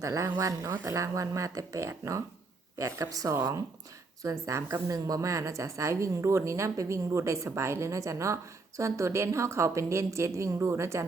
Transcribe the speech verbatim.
ตารางวันเนาะตารางวันมาแต่แปดเนาะแปดกับสองส่วนสามกับหนึ่งบ่มาเนาะจ้ะสายวิ่งรูดนี่นำไปวิ่งรูดได้สบายเลยเนาะจ้ะเนาะส่วนตัวเด่นเฮาเขาเป็นเด่นเจ็ดวิ่งรูดเนาะจ้ะ